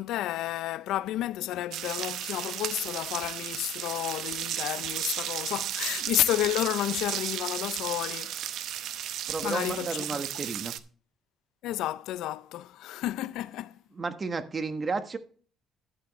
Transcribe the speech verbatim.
Te probabilmente sarebbe un'ottima proposta da fare al ministro degli interni questa cosa, visto che loro non ci arrivano da soli. Proviamo a Magari... mandare una letterina. Esatto, esatto. Martina, ti ringrazio.